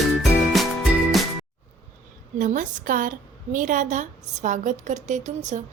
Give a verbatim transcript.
नमस्कार, मी राधा स्वागत करते तुमचं